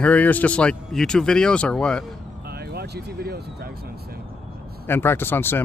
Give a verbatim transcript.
Harriers just like YouTube videos or what? I watch YouTube videos and practice on sim. And practice on sim.